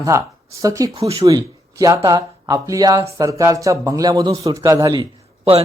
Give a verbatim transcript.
हा सखी खुश होईल की आता आपली या सरकारच्या बंगल्यामधून सुटका झाली, पण